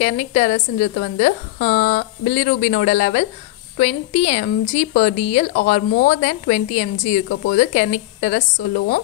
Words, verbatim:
கெர்னிக் டெரஸ்ன்றது வந்து பிலிரூபினோட level twenty milligrams per D L or more than twenty milligrams இருக்க போது கெர்னிக் terrace சொல்லுவோம்.